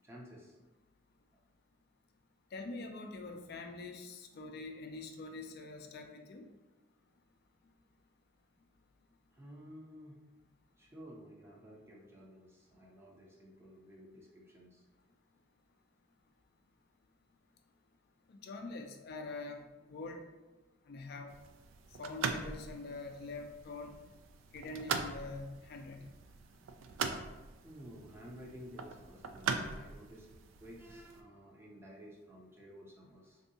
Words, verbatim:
chances. Tell me about your family story. Any stories uh, stuck with you? Um, sure, my grandfather kept journals. I love their simple, vivid descriptions. Journalists are uh, gold and have found letters and uh, left tone hidden in the handwriting. Oh, handwriting is personal. I noticed quakes uh, in diaries from childhood summers.